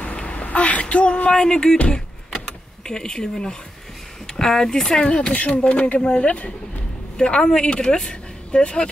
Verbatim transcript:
Ach du meine Güte. Okay, ich lebe noch. Äh, die Seine hat sich schon bei mir gemeldet. Der arme Idris, der ist heute